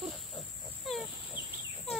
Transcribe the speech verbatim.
(no speech)